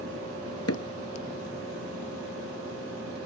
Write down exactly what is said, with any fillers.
(no speech)